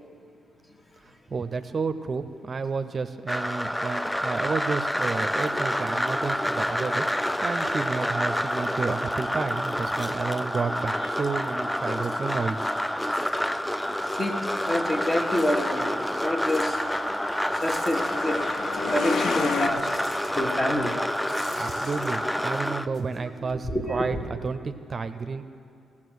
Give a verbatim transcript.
Oh, that's so true. I was just and uh, I was just uh, ate some grandmother's the other day, and she made her signature apple pie. The smell alone brought back so many childhood memories. See, that's exactly what I mean. It's not just just it, it's a addiction to the match, to the family. Absolutely. I remember when I first tried authentic Thai green